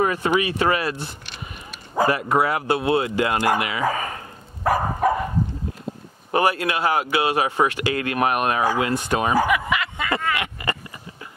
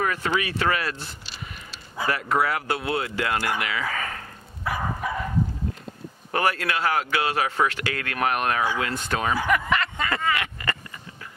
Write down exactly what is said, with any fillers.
or three threads that grab the wood down in there. We'll let you know how it goes our first eighty mile an hour windstorm.